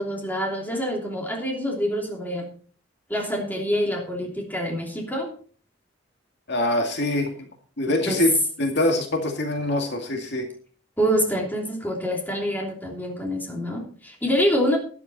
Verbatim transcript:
todos lados, ya sabes, como has leído esos libros sobre la santería y la política de México. Ah, sí. De hecho, sí, Es de todas sus fotos tienen un oso, sí, sí. justo, entonces como que la están ligando también con eso, ¿no? Y te digo, uno